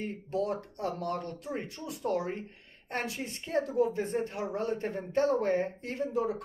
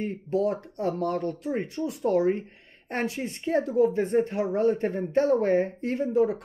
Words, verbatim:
She bought a Model three, true story, and she's scared to go visit her relative in Delaware, even though the